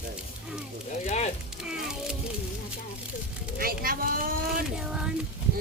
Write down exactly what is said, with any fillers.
ยายไอ้ทาวอน